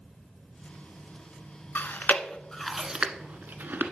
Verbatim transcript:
(no speech)